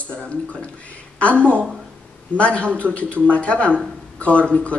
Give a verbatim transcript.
دارم میکنم. اما من همونطور که تو مطبم کار میکنم